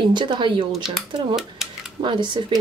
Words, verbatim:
ince daha iyi olacaktır ama maalesef benim